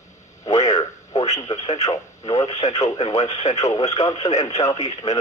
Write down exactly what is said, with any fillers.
where portions of central, north central, and west central Wisconsin and southeast Minnesota